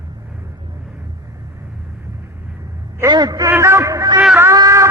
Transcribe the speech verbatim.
اهدنا الصراط